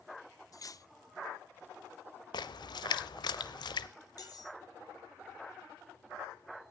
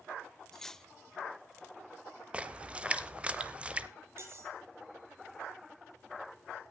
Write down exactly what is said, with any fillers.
(no speech)